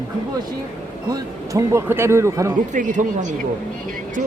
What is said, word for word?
그것이 그 정보가 그대로 가는 녹색이 정상이고 저